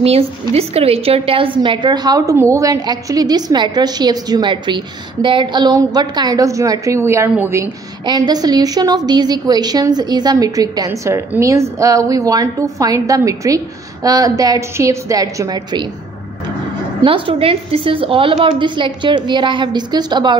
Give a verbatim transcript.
means this curvature tells matter how to move, and actually this matter shapes geometry, that along what kind of geometry we are moving. And the solution of these equations is a metric tensor, means uh, we want to find the metric uh, that shapes that geometry. Now students, this is all about this lecture where I have discussed about